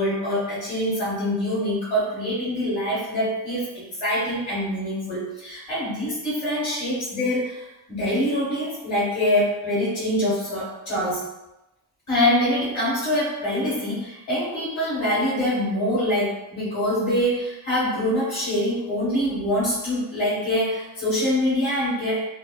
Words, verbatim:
or achieving something unique or creating the life that feels exciting and meaningful. And these different shapes their daily routines like a very change of so- choice. And when it comes to a privacy, young people value them more like because they have grown up sharing only wants to like a social media and get